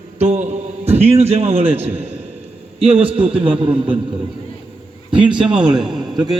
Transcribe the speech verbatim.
તો ફીણ જેમાં વળે છે એ વસ્તુ તમે વાપરવાનું બંધ કરો. ફીણ શેમાં વળે? તો કે